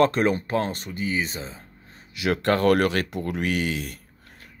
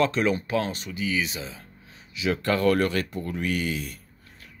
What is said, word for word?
Quoi que l'on pense ou dise, je carolerai pour lui